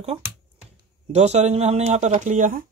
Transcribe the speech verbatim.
को दो सौ रेंज में हमने यहाँ पर रख लिया है।